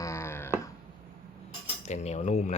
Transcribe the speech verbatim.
อ่าเป็นเหนียวนุ่มนะ